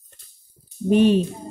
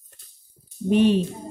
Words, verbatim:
B